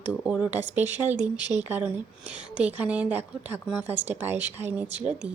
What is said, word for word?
তো ওর ওটা স্পেশাল দিন সেই কারণে। তো এখানে দেখো ঠাকুমা ফার্স্টে পায়েস খাইয়ে নিয়েছিল, দিয়ে